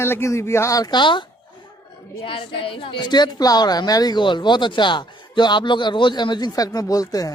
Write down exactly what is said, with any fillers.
लेकिन बिहार का बिहार का स्टेट फ्लावर है मैरीगोल्ड, बहुत अच्छा, जो आप लोग रोज अमेजिंग फैक्ट में बोलते हैं।